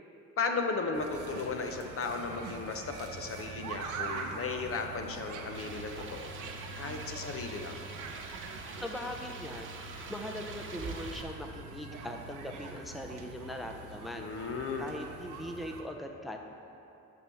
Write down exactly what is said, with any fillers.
Paano mo naman matutulungan ang isang tao na maging mas tapat sa sarili niya kung nahihirapan siyang aminin ng totoo, kahit sa sarili lang? Sa bahagi niyan, mahalaga na tulungan siyang makinig at tanggapin ang sarili niyang nararamdaman, kahit hindi niya ito agad-agad